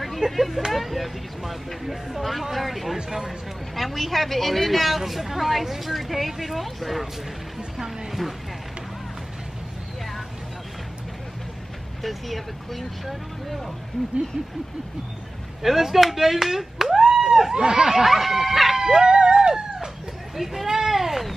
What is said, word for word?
Yeah, I think it's nine thirty. nine thirty. Oh, he's coming, he's coming. And we have an oh, In-N-Out surprise coming. For David also. Right, right. He's coming. Okay. Yeah. Does he have a clean shirt on? Yeah. Hey, let's go, David! Woo! Keep it in!